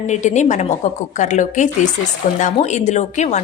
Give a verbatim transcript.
అన్నిటిని మనం ఒక కుక్కర్లోకి తీసేసుకుందాము. ఇందులోకి వన్